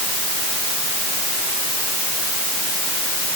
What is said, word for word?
(no speech)